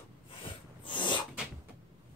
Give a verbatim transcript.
(no speech)